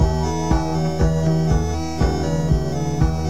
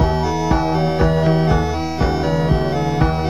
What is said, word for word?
(no speech)